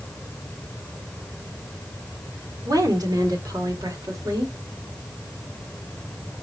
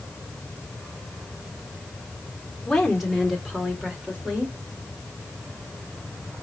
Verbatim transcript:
When? Demanded Polly breathlessly.